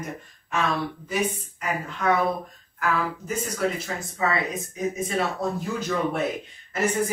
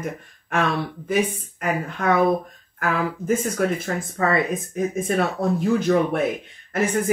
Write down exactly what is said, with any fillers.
um, this and how um, this is going to transpire is, is in an unusual way. And it says